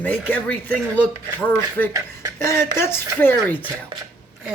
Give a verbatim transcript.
make everything look perfect. That, that's fairy tale.